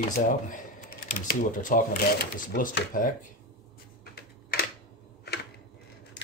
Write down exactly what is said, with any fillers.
these out and see what they're talking about with this blister pack.